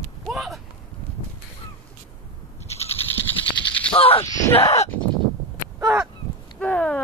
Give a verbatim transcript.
What? Oh shit!